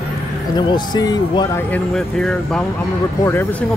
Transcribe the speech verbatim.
and then we'll see what I end with here. I'm, I'm gonna record every single